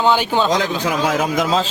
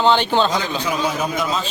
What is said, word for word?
আসসালামু আলাইকুম ওয়া রাহমাতুল্লাহ। ভাই রমজান মাস